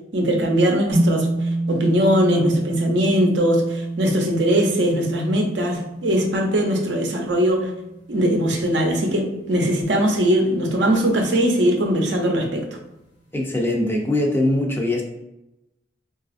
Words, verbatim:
intercambiar nuestras opiniones, nuestros pensamientos, nuestros intereses, nuestras metas, es parte de nuestro desarrollo emocional. Así que necesitamos seguir, nos tomamos un café y seguir conversando al respecto. Excelente, cuídate mucho y es